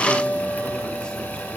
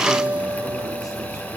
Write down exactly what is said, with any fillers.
(no speech)